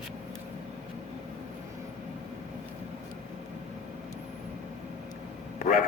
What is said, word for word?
Rep